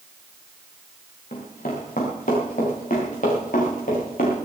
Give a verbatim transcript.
(no speech)